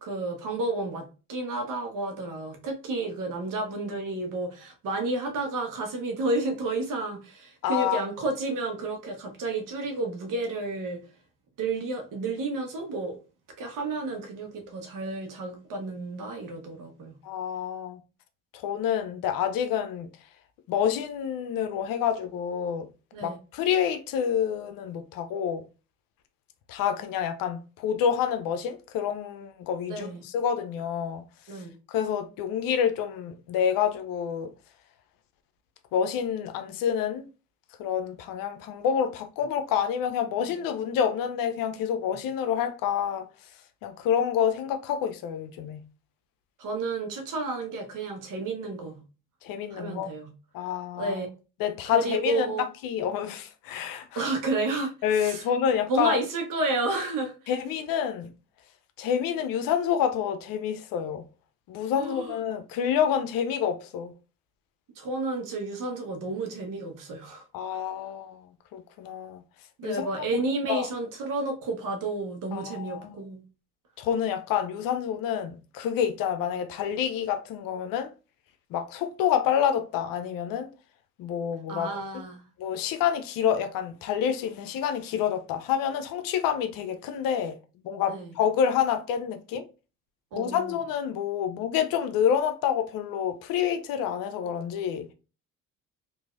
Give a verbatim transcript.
그 방법은 맞긴 하다고 하더라고요. 특히 그 남자분들이 뭐 많이 하다가 가슴이 더, 이- 더 이상 근육이 아, 안 커지면 그렇게 갑자기 줄이고 무게를 늘리, 늘리면서 뭐 어떻게 하면은 근육이 더 잘 자극받는다 이러더라고요. 아, 저는 근데 아직은 머신으로 해가지고 네. 막 프리웨이트는 못하고 다 그냥 약간 보조하는 머신? 그런 거 위주로 네. 쓰거든요. 네. 그래서 용기를 좀 내가지고 머신 안 쓰는 그런 방향, 방법으로 바꿔볼까? 아니면 그냥 머신도 문제 없는데 그냥 계속 머신으로 할까? 그냥 그런 거 생각하고 있어요, 요즘에. 저는 추천하는 게 그냥 재밌는 거 재밌는 하면 거? 돼요. 아, 네. 근데 다 재미는 그리고 딱히, 어, 아, 그래요? 네, 저는 뭐가 약간 있을 거예요. 재미는, 재미는 유산소가 더 재밌어요. 무산소는 근력은 재미가 없어. 저는 진짜 유산소가 너무 재미가 없어요. 아, 그렇구나. 네, 막 유산소는 뭔가, 애니메이션 틀어놓고 봐도 너무 아, 재미없고. 저는 약간 유산소는 그게 있잖아요. 만약에 달리기 같은 거면은 막 속도가 빨라졌다. 아니면은 뭐, 뭐 말하지? 아, 뭐 시간이 길어, 약간 달릴 수 있는 시간이 길어졌다 하면은 성취감이 되게 큰데 뭔가 네. 벽을 하나 깬 느낌? 어, 무산소는 뭐 무게 좀 늘어났다고 별로 프리웨이트를 안 해서 그런지